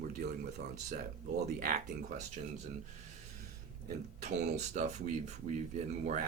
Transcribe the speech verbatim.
we're dealing with on set. All the acting questions and and tonal stuff we've we've and we're